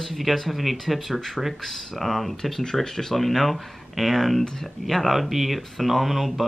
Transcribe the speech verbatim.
If you guys have any tips or tricks, um, tips and tricks, just let me know. And yeah, that would be phenomenal. But